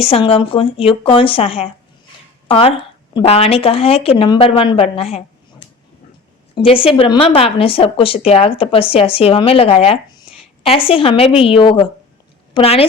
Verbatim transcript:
संगम युग कौन सा है? और बाबा ने कहा है कि नंबर वन बनना है। जैसे ब्रह्मा बाप ने सब कुछ त्याग, तपस्या, सेवा में लगाया, ऐसे हमें भी योग, पुराने